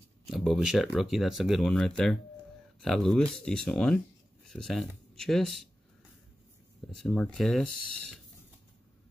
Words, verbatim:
A Bo Bichette rookie. That's a good one right there. Kyle Lewis, decent one. Sanchez. That's in Marquez.